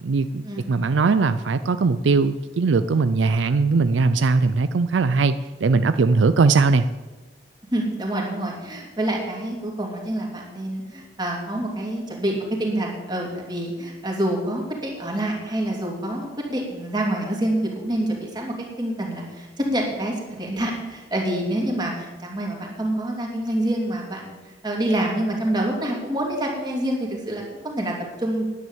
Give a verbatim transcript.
Như việc Ừm. mà bạn nói là phải có cái mục tiêu, cái chiến lược của mình dài hạn của mình ra làm sao thì mình thấy cũng khá là hay để mình áp dụng thử coi sao nè. Đúng rồi, đúng rồi. Với lại cái cuối cùng đó chính là bạn nên, ờ, có một cái chuẩn bị một cái tinh thần, ừ, tại vì, ờ, dù có quyết định ở lại hay là dù có quyết định ra ngoài ở riêng thì cũng nên chuẩn bị sẵn một cái tinh thần là chấp nhận cái sự thật hiện tại. Tại vì nếu như mà chẳng may mà bạn không có ra kinh doanh riêng mà bạn, ờ, đi làm nhưng mà trong đầu lúc nào cũng muốn đi ra kinh doanh riêng thì thực sự là cũng không thể nào tập trung